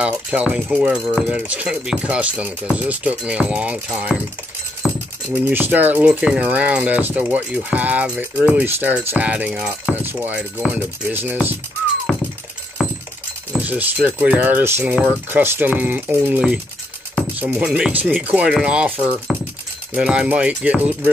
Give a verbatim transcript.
out telling whoever that it's going to be custom, because this took me a long time. When you start looking around as to what you have, it really starts adding up. That's why to go into business, this is strictly artisan work, custom only. Someone makes me quite an offer, then I might get rid